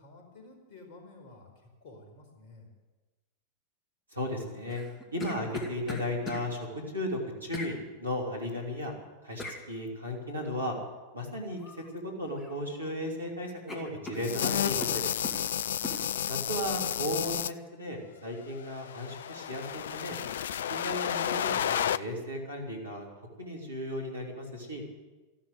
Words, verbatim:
触ってるっていう場面は結構ありますね。そうですね。今挙げていただいた食中毒注意の張り紙や加湿器、換気などは、まさに季節ごとの公衆衛生対策の一例となっているのです。夏は高温多湿で細菌が繁殖しやすいため、室内干しや衛生管理が特に重要になりますし、